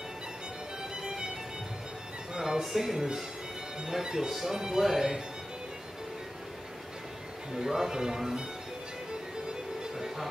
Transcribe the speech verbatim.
I was thinking this, you might feel some play in the rocker arm.